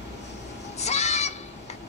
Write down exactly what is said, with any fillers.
(no speech)